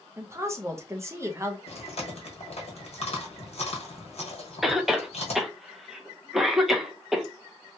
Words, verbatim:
Impossible to conceive how